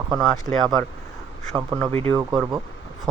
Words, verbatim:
কখনো আসলে আবার সম্পূর্ণ ভিডিও করব।